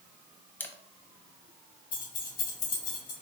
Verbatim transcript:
(no speech)